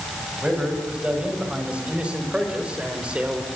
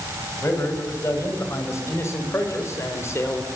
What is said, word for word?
River does it behind this innocent purchase and sale